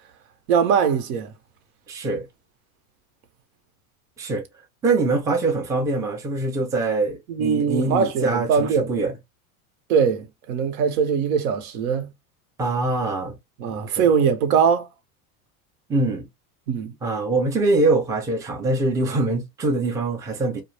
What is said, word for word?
要慢一些。是是。那你们滑雪很方便吗？是不是就在离嗯，离你滑雪很家城市方便，不远？对，可能开车就一个小时。啊啊，嗯，对，费用也不高。嗯。嗯啊，我们这边也有滑雪场，但是离我们住的地方还算比